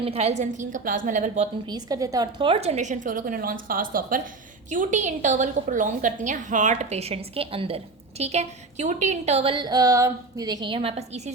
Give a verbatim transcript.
Methyl जेंथीन का plasma level बहुत increase कर देता है। और थर्ड जनरेशन फ्लोरोक्विनोलॉन्स खास तौर पर क्यूटी इंटरवल को प्रोलॉन्ग करती हैं हार्ट पेशेंट्स के अंदर, ठीक है। क्यूटी इंटरवल ये देखेंगे हमारे पास ईसीजी